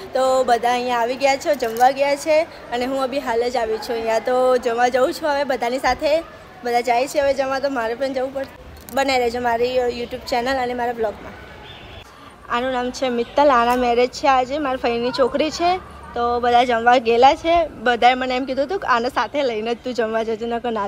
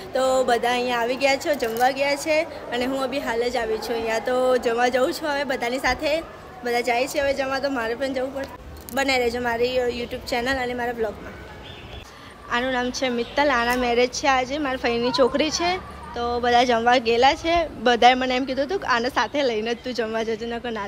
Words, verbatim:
તો બધા અહીંયા આવી ગયા છો, જમવા ગયા છે અને હું અભી હાલ જ આવી છું અહીંયા. તો જમવા જઉં છું હવે બધાની સાથે. બધા જાય છે હવે જમવા, તો મારે પણ જવું પડશે. બનાવી રહેજો મારી યુટ્યુબ ચેનલ અને મારા બ્લોગમાં. આનું નામ છે મિત્તલ. આના મેરેજ છે આજે. મારા ફઈની છોકરી છે. તો બધા જમવા ગયેલા છે. બધાએ મને એમ કીધું હતું કે આને સાથે લઈને જ તું જમવા જજે, નકર ના